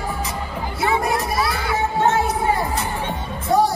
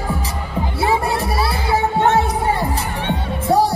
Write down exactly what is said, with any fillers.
You may collect your prizes.